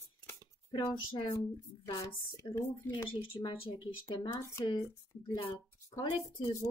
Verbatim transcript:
Proszę Was również, jeśli macie jakieś tematy dla kolektywu,